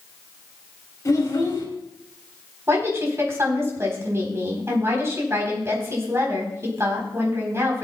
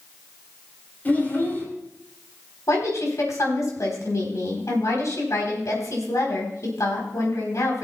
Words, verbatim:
Why did she fix on this place to meet me, and why does she write in Betsy's letter? He thought, wondering now